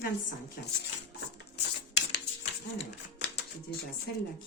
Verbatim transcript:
Ben sanki. Evet. Gideceğiz. Hella